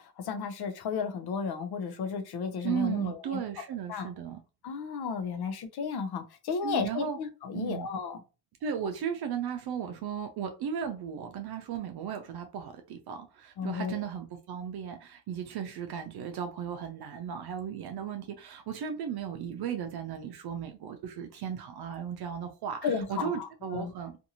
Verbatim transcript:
好像它是超越了很多人，或者说这职位其实没有那么嗯，容易对，是的是的。考上。哦，原来是这样哈，其实你嗯，也是一然后片好意嗯，哦。对，我其实是跟他说，我说我因为我跟他说美国我有说它不好的地方，说它真哦。的很不方便，以及确实感觉交朋友很难嘛，还有语言的问题。我其实并没有一味地在那里说美国就是天堂啊，用这样的话，特别好，我就是觉得我嗯。很